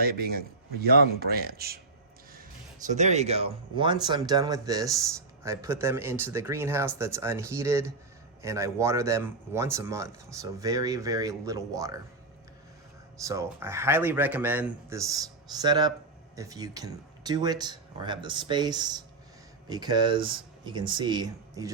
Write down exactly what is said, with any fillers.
it being a young branch. So there you go. Once I'm done with this, I put them into the greenhouse that's unheated, and I water them once a month. So very, very little water. So I highly recommend this setup if you can do it or have the space, because you can see you just